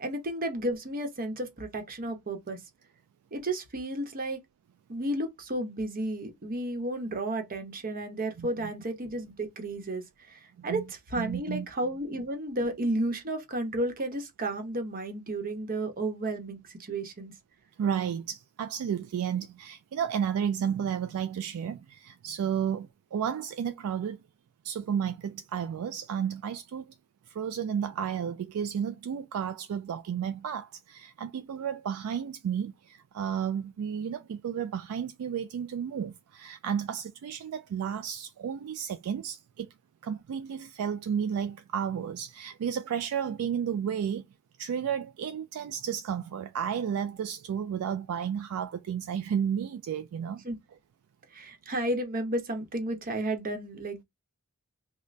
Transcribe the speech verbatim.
anything that gives me a sense of protection or purpose. It just feels like we look so busy, we won't draw attention, and therefore the anxiety just decreases. And it's funny, like how even the illusion of control can just calm the mind during the overwhelming situations. Right, absolutely. And you know, another example I would like to share. So, once in a crowded supermarket, I was, and I stood frozen in the aisle because you know, two carts were blocking my path, and people were behind me. Um, you know, people were behind me waiting to move, and a situation that lasts only seconds, it completely felt to me like hours because the pressure of being in the way triggered intense discomfort. I left the store without buying half the things I even needed, you know? I remember something which I had done like